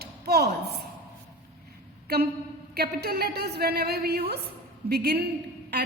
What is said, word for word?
pause. Com- capital letters whenever we use begin at